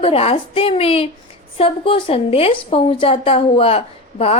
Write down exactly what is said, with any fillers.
रास्ते में सबको संदेश पहुंचाता हुआ भाग